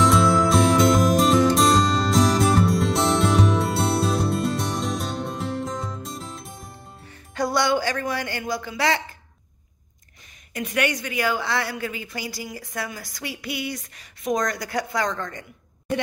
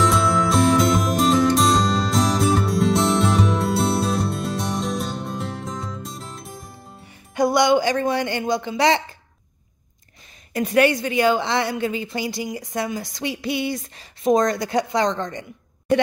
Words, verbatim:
Hello everyone and welcome back. In today's video, I am going to be planting some sweet peas for the cut flower garden.